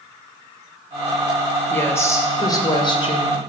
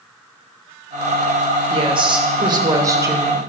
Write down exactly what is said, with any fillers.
Yes, good question.